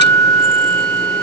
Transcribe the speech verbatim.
(no speech)